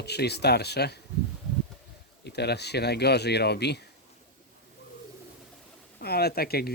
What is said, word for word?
Czyli starsze. I teraz się najgorzej robi. Ale tak jak